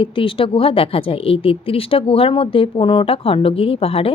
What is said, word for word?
তেত্রিশটা গুহা দেখা যায়। এই তেত্রিশটা গুহার মধ্যে পনেরোটা খণ্ডগিরি পাহাড়ে